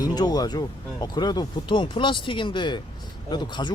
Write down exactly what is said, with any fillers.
인조 가죽? 네. 어, 그래도 보통 플라스틱인데 그래도 어. 가죽